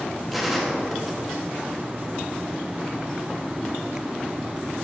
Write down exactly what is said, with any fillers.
(no speech)